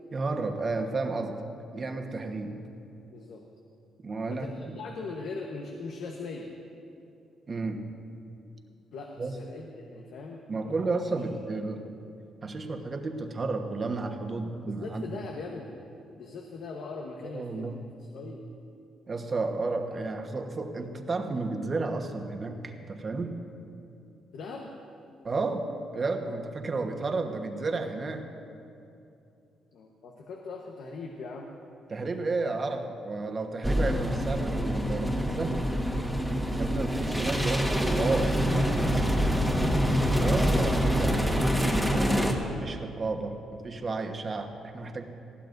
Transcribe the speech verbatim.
يهرب، اه فاهم قصدك، يعمل تهريب. بالظبط. التهريبات ولا. بتاعته من غير مش مش رسميه. امم. لا سريه يعني، فاهم. ما كل اصلا بت... الحشيش والحاجات دي بتتهرب كلها من على الحدود من بالذات في عند. دهب يا ابني، بالذات في دهب اقرب اه مكان في والله. في اسرائيل. يا اسطى أرى- يعني ف... ف... انت تعرف انه بيتزرع اصلا هناك، انت فاهم؟ في دهب. اه يا انت فاكر هو بيتهرب؟ ده بيتزرع هناك. آه. افتكرت اخر تهريب يا عم. تهريب ايه يا عرب؟ لو تهريب هيبقى في السماء. يا ابني القدس هناك بيوصل للغاية. مفيش رقابة، مفيش وعي شعب، احنا محتاج